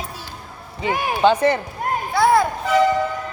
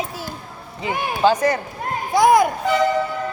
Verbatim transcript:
Passer. Sir.